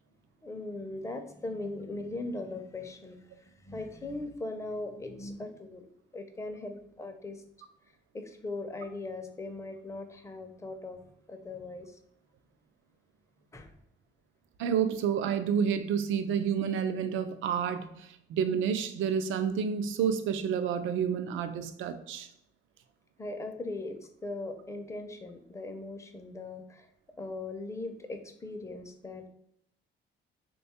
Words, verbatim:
Mm, that's the min- million dollar question. I think for now it's a tool. It can help artists explore ideas they might not have thought of otherwise. I hope so. I do hate to see the human element of art diminish. There is something so special about a human artist's touch. I agree, it's the intention, the emotion, the uh, lived experience that